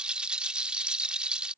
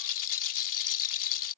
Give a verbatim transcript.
(no speech)